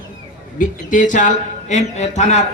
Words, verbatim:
তেচাল থানার